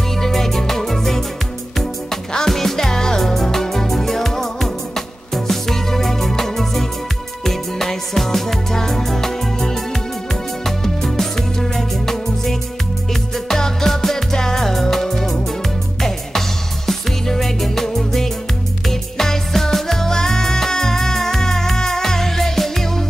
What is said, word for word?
Sweet reggae music coming down, yo. Sweet reggae music, it's nice all the time. Sweet reggae music is the talk of the town. Hey. Sweet reggae music, it's nice all the while. Reggae music.